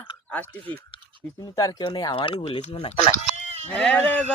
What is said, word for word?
আসতেছি, পিছনে তো আর কেউ নেই, আমারই বলেছি মনে হয়।